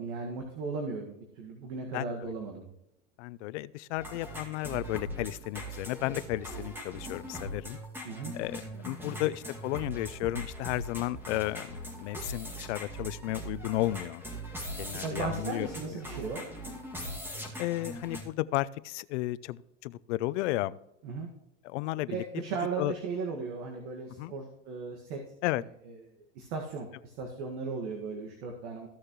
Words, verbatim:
Yani motive olamıyorum bir türlü. Bugüne Ben kadar da de öyle. olamadım. Ben de öyle. E, dışarıda yapanlar var böyle kalistenik üzerine. Ben de kalistenik çalışıyorum, severim. Hı hı. Eee, burada, işte, Polonya'da yaşıyorum. İşte, her zaman, eee, mevsim dışarıda çalışmaya uygun olmuyor. Biraz Genelde bahseder yağmurlu misin? Nasıl bir şey o? Eee, hani, burada barfiks, eee, çabuk çubukları oluyor ya, Hı hı. e, onlarla Ve birlikte vücut dışarılarda ağı şeyler oluyor, hani, böyle Hı hı. spor, ııı, set, hani, Evet. eee, istasyon Evet. istasyonları oluyor böyle üç dört tane.